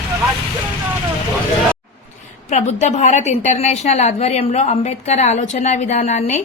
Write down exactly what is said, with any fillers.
Prabuddha Bharat international ఆధ్వర్యంలో అంబేద్కర్ ఆలోచన విధానాన్ని